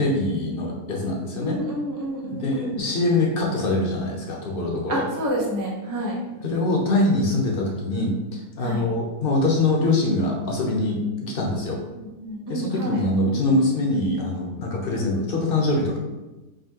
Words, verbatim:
テレビのやつなんですよね。で シーエム でカットされるじゃないですか、ところどころ。あ、そうですね。はい。それをタイに住んでた時に、あの、まあ、私の両親が遊びに来たんですよ。でその時にあのうちの娘にあのなんかプレゼント、ちょうど誕生日とか